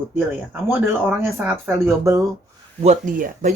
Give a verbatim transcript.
good deal ya. Kamu adalah orang yang sangat valuable buat dia. Banyak